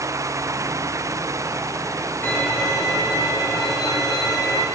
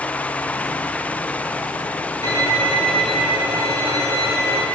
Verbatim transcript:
(no speech)